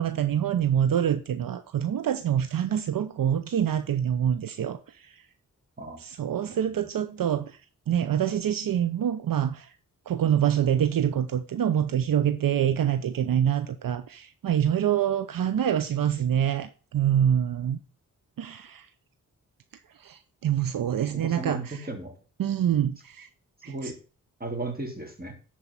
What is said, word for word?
また日本に戻るっていうのは子供たちにも負担がすごく大きいなっていうふうに思うんですよ。そうするとちょっとね、私自身もまあここの場所でできることっていうのをもっと広げていかないといけないなとか、まあいろいろ考えはしますね。うん。でもそうですね、なんか、うん。すごいアドバンテージですね。